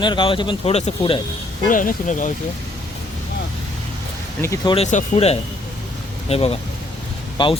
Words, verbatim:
सिन्नर गावाचे पण थोडंसं फूड आहे, फूड आहे ना सिन्नर गावाचे, आणि की थोडंसं फूड आहे. हे बघा पाऊस